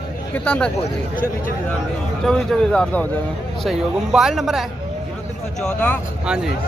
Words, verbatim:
कितना तक हो जाएगी? चौबीस चौबीस हज़ार का हो जाएगा। सही होगा। मोबाइल नंबर है चौदह। हाँ जी।